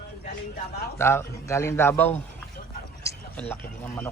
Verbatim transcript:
Galing Davao? Da, galing Davao. Ang laki din ng manok.